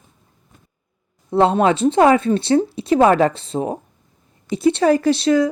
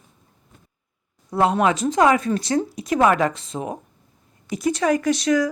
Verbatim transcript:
Lahmacun tarifim için iki bardak su, iki çay kaşığı